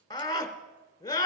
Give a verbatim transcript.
Ah! Ah!